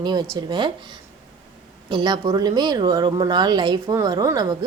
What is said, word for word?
பண்ணி வச்சுருவேன். எல்லா பொருளுமே ரொம்ப நாள் லைஃப்பும் வரும், நமக்கு